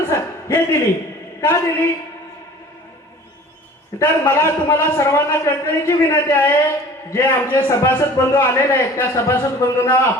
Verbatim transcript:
हे दिली का दिली तर मला तुम्हाला सर्वांना कळकळीची विनंती आहे जे आमचे सभासद बंधू आलेले आहेत त्या सभासद बंधूंना